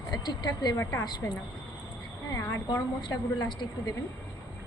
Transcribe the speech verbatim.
ঠিকঠাক ফ্লেভারটা আসবে না। হ্যাঁ, আর গরম মশলা গুঁড়ো লাস্টে একটু দেবেন।